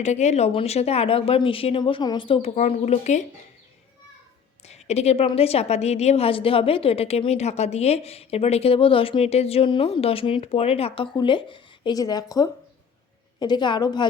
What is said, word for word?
এটাকে লবণের সাথে আরও একবার মিশিয়ে নেব সমস্ত উপকরণগুলোকে। এটাকে এরপর আমাদের চাপা দিয়ে দিয়ে ভাজতে হবে। তো এটাকে আমি ঢাকা দিয়ে এরপর রেখে দেবো দশ মিনিটের জন্য। দশ মিনিট পরে ঢাকা খুলে এই যে দেখো এটাকে আরও ভাজ